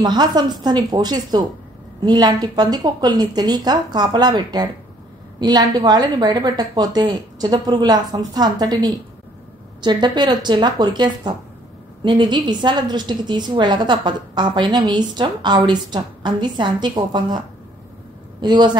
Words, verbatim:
మహాసంస్థని పోషిస్తూ నీలాంటి పందికొక్కుల్ని తెలియక కాపలా పెట్టాడు. నీలాంటి వాళ్ళని బయటపెట్టకపోతే చెదపురుగుల సంస్థ అంతటినీ చెడ్డ పేరు వచ్చేలా కొరికేస్తాం. నేను ఇది విశాల దృష్టికి తీసుకువెళ్ళక తప్పదు. ఆ పైన మీ ఇష్టం, ఆవిడిష్టం అంది శాంతి కోపంగా. ఇదిగో